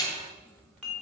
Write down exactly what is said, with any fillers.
(no speech)